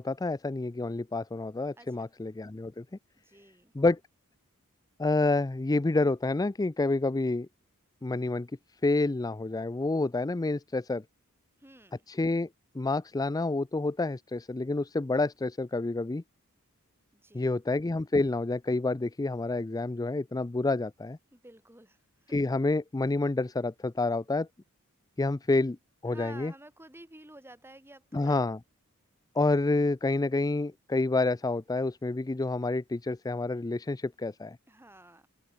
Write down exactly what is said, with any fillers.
होता था, ऐसा नहीं है कि ओनली पास होना होता था, अच्छे अच्छा। मार्क्स लेके आने होते थे। जी। बट अ, ये भी डर होता है ना कि कभी-कभी मन ही मन की फेल ना हो जाए, वो होता है ना मेन स्ट्रेसर। हुँ। अच्छे मार्क्स लाना वो तो होता है स्ट्रेसर, लेकिन उससे बड़ा स्ट्रेसर कभी-कभी ये जी, होता है कि हम फेल ना हो जाएँ। कई बार देखिए हमारा एग्ज़ाम जो है इतना बुरा जाता है बिल्कुल। कि हमें मन ही मन डर सरा सता रहा होता है कि हम फेल हो हाँ, जाएँगे। हमें खुद ही फ़ील हो जाता है कि अब तो गए। हाँ, और कहीं न कहीं कई बार ऐसा होता है उसमें भी कि जो हमारे टीचर से हमारा रिलेशनशिप कैसा है। हाँ,